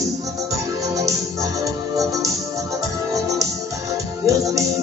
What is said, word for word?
Dios mío.